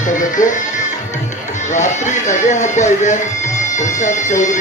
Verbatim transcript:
ರಾತ್ರಿ ನಗೆ ಹಬ್ಬ ಇದೆ. ಪ್ರಶಾಂತ್ ಚೌಧರಿ